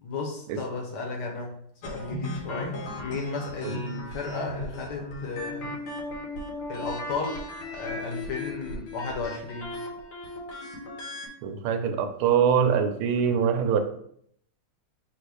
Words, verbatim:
بص، طب اسال. اسالك انا سؤال جديد شويه. مين مثلا الفرقه اللي خدت آه، الابطال آه، ألفين وواحد وعشرين؟ نسخة الأبطال ألفين وواحد وعشرين.